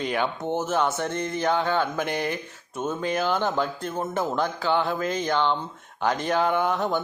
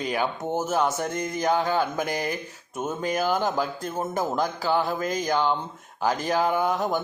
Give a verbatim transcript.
அப்போது அசரீரியாக அன்பனே, தூய்மையான பக்தி கொண்ட உனக்காகவே யாம் அடியாராக வந்து